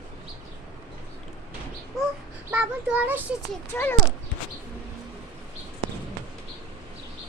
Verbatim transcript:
ও বাবা জ্বর এসেছে, চলো।